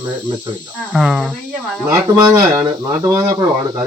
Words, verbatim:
മെച്ചമില്ല. നാട്ടുമാങ്ങയാണ് നാട്ടുമാങ്ങാപ്പഴമാണ് കറി